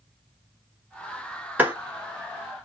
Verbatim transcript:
(no speech)